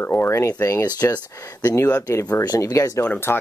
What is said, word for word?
or anything. It's just the new updated version. If you guys know what I'm talking